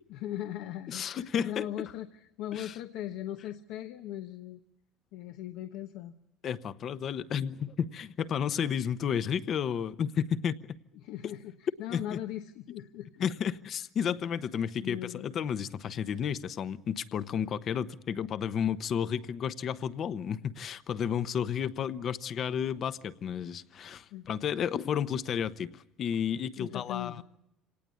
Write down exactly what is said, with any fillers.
É uma boa, estra- uma boa estratégia. Não sei se pega, mas eh, é assim bem pensado. Epá, pronto, olha. Epá, não sei, diz-me, tu és rica ou. Não, nada disso. Exatamente, eu também fiquei a pensar, então, mas isto não faz sentido nenhum, isto é só um desporto como qualquer outro. É que pode haver uma pessoa rica que gosta de jogar futebol, pode haver uma pessoa rica que pode- gosta de jogar eh, basquete, mas pronto, é- é- foram pelo estereótipo e, e aquilo está Exatamente. lá.